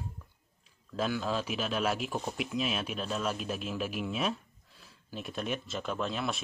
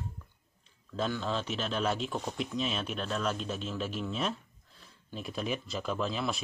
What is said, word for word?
dan uh, tidak ada lagi kokopitnya ya, tidak ada lagi daging-dagingnya. Ini kita lihat jakabanya masih